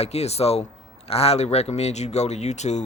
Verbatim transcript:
like it. So I highly recommend you go to YouTube